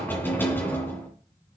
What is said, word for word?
(no speech)